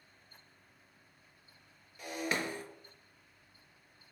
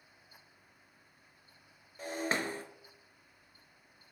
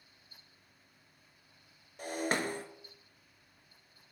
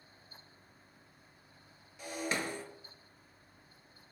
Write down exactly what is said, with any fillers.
(no speech)